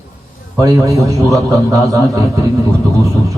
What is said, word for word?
बड़े खूबसूरत अंदाज में बेहतरीन गुफ्तगू सुन